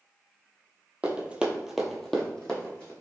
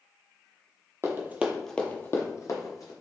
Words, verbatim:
(no speech)